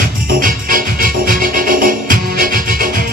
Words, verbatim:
(no speech)